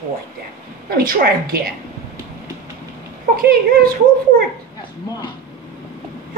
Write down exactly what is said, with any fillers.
Like that. Let me try again. Okay, let's go for it. That's mom.